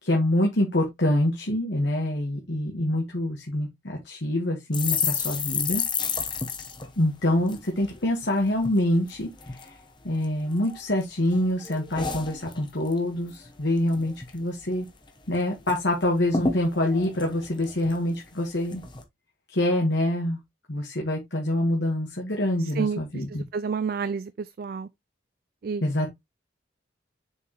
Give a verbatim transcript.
que é muito importante, né, e e e muito significativa, assim, né, pra sua vida. Então, você tem que pensar realmente, eh, muito certinho, sentar e conversar com todos, ver realmente o que você, né, passar talvez um tempo ali pra você ver se é realmente o que você quer, né, que você vai fazer uma mudança grande na Sim, sua vida. preciso fazer uma análise pessoal. E Exa